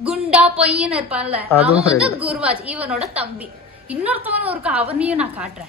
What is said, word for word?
குண்டா பையன் இருப்பான்ல, அவன் வந்து குருவாஜ் இவனோட தம்பி. இன்னொருத்தவன் ஒரு அவனையும் நான் காட்டுறேன்.